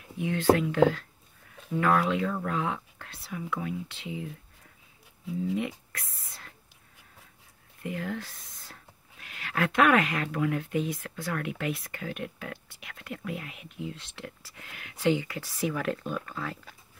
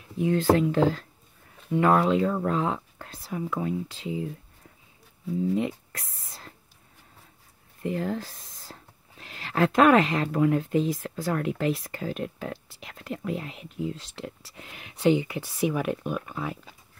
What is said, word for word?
using the gnarlier rock. So I'm going to mix this. I thought I had one of these that was already base coated, but evidently I had used it so you could see what it looked like.